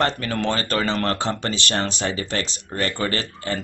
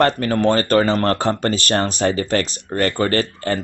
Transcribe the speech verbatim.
Pat minomonitor ng mga companies siyang side effects, record it, and